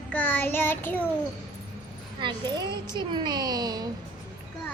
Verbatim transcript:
काला ठेवू. अगे चिमणे